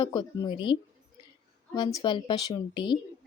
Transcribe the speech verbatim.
ಕೊತ್ತಂಬರಿ, ಒಂದು ಸ್ವಲ್ಪ ಶುಂಠಿ,